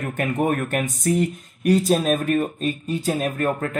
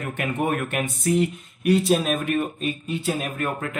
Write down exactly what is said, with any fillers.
you can go, you can see each and every each and every operator